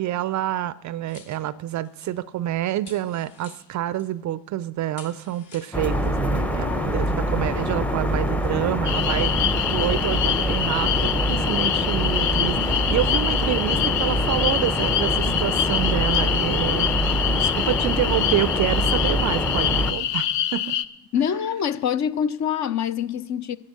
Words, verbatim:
E ela, ela, ela, apesar de ser da comédia, ela, as caras e bocas dela são perfeitas, né? Dentro da comédia, ela vai do drama, ela vai do oito ao bem rápido, principalmente em. E eu vi uma entrevista que ela falou dessa, dessa situação dela. E, desculpa te interromper, eu quero saber mais, pode me contar. Não, mas pode continuar, mas em que sentido?